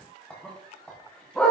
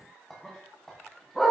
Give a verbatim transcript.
(no speech)